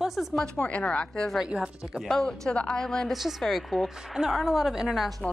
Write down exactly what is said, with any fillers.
Plus, it's much more interactive, right? You have to take a yeah. boat to the island. It's just very cool. And there aren't a lot of international